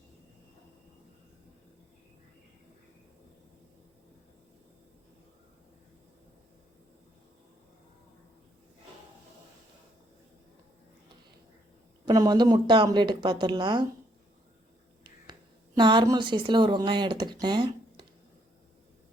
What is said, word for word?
இப்போ நம்ம வந்து முட்டை ஆம்லேட்டுக்கு பார்த்துடலாம். நார்மல் சைஸில் ஒரு வெங்காயம் எடுத்துக்கிட்டேன்.